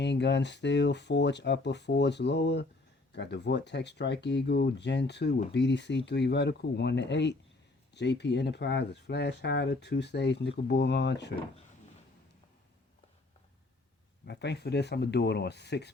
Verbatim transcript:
Handgun steel, forge upper, forge lower. Got the Vortex Strike Eagle Gen two with B D C three reticle, one to eight. J P Enterprises flash hider, two stage nickel boron trigger. Now thanks for this, I'm going to do it on six